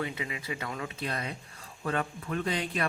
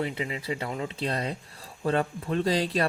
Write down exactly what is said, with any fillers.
internet से download किया है और आप भूल गए कि